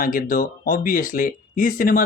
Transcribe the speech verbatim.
ಆಗಿದ್ದು ಆಬ್ವಿಯಸ್ಲಿ ಈ ಸಿನಿಮಾ